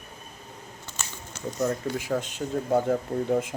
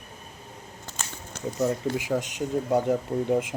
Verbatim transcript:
এরপর একটা বিষয় আসছে যে বাজার পরিদর্শন